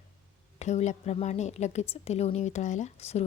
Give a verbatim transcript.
ठेवल्याप्रमाणे लगेच ते लोणी वितळायला सुरू